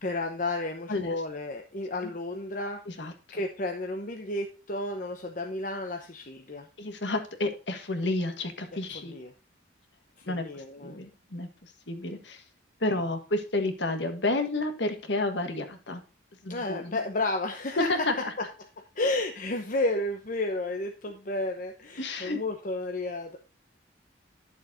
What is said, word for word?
Per andare mo ci All'est vuole i a sì, Londra esatto. che prendere un biglietto, non lo so, da Milano alla Sicilia. Esatto, è è follia, cioè È capisci? follia, Non è follia possibile, veramente. non è possibile. Però questa è l'Italia, bella perché avariata. Eh, Sboom. beh, brava. È vero, è vero, hai detto bene, è molto variata.